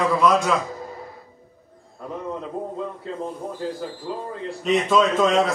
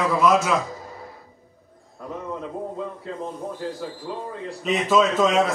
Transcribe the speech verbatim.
I to je to, ja